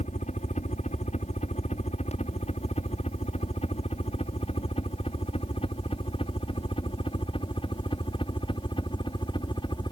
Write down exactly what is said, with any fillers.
(no speech)